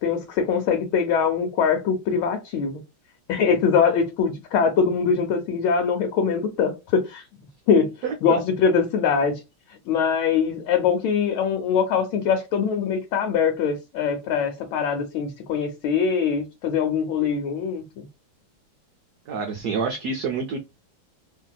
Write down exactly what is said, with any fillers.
Tem uns que você consegue pegar um quarto privativo. Esses, tipo, de ficar todo mundo junto assim, já não recomendo tanto. Gosto de privacidade. Mas é bom que é um, um local assim que eu acho que todo mundo meio que tá aberto é, para essa parada assim de se conhecer, de fazer algum rolê junto. Cara, assim, eu acho que isso é muito